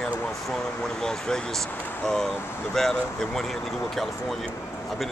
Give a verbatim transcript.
One from, one in Las Vegas, uh, Nevada, and one here in Inglewood, California. I've been